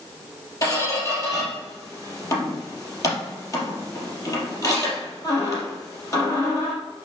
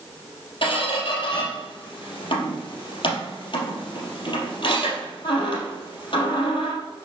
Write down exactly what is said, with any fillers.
(no speech)